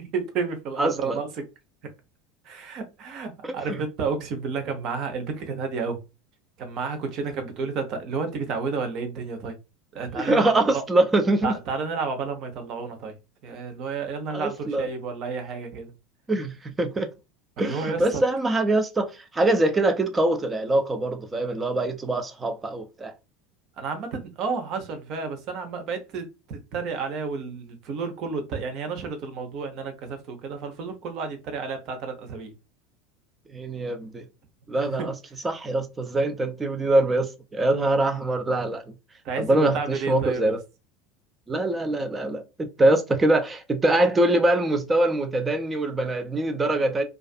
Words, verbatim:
يترمي في الارض ولا اصلا. ناقصك. عارف انت، اقسم بالله كان معاها البنت، كانت هاديه قوي. كان معاها كوتشينه، كانت بتقولي طب اللي هو انت متعوده ولا ايه الدنيا طيب؟ آه، تعالى نلعب عبالة. اصلا. تع- تعالى نلعب عبالة ما يطلعونا طيب، اللي هو يلا نلعب دور اصلا. شايب ولا اي حاجه كده. اللي هو يا بس اسطى. اهم حاجه يا اسطى، حاجه زي كده اكيد قوت العلاقه برضه، فاهم؟ اللي هو بقيتوا بقى صحاب بقى وبتاع. انا عامه اه حصل فيها، بس انا عم بقيت تتريق عليها، والفلور كله الت- يعني هي نشرت الموضوع ان انا اتكسفت وكده، فالفلور كله قعد يتريق عليها بتاع ثلاث اسابيع. يعني يا ابني، لا لا، اصل صح يا اسطى، ازاي انت التيم دي ضرب يا اسطى؟ يا نهار احمر، لا لا. تحس ربنا ما كنت اعمل يحطنيش في ايه موقف طيب زي ده. بس. لا لا لا لا لا، انت يا اسطى كده، انت قاعد تقول لي بقى المستوى المتدني والبني ادمين الدرجه